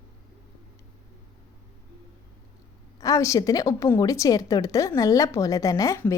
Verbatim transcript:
ആവശ്യത്തിന് ഉപ്പും കൂടി ചേർത്ത് കൊടുത്ത് നല്ല പോലെ തന്നെ